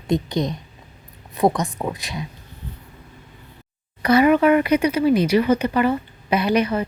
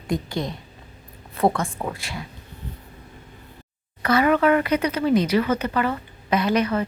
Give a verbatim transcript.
দিকে ফোকাস করছে। কারোর কারোর ক্ষেত্রে তুমি নিজেও হতে পারো, পেহলে হয়